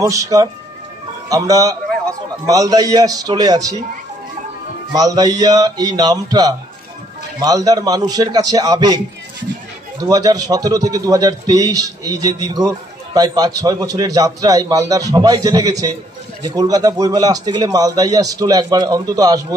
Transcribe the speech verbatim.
নমস্কার, আমরা মালদাইয়া স্টলে আছি। মালদাইয়া এই নামটা মালদার মানুষের কাছে আবেগ। দু হাজার সতেরো থেকে দু হাজার তেইশ এই যে দীর্ঘ প্রায় পাঁচ ছয় বছরের যাত্রায় মালদার সবাই জেনে গেছে যে কলকাতা বইমেলা আসতে গেলে মালদাইয়া স্টলে একবার অন্তত আসবো।